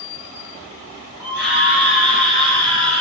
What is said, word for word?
(no speech)